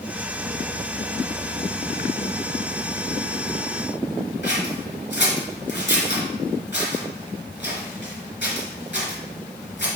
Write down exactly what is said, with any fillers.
(no speech)